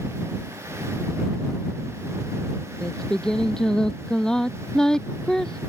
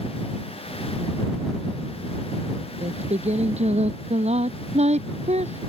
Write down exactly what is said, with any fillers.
It's beginning to look a lot like Christmas.